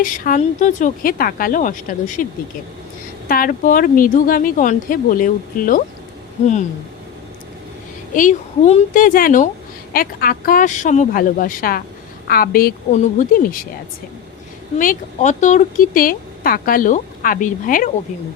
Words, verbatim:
শান্ত চোখে তাকালো অষ্টাদশীর দিকে। তারপর মৃদুগামী কণ্ঠে বলে উঠল, হুম। এই হুমতে যেন এক আকাশ সম ভালোবাসা, আবেগ, অনুভূতি মিশে আছে। মেঘ অতর্কিতে তাকালো আবির ভাইয়ের অভিমুখে।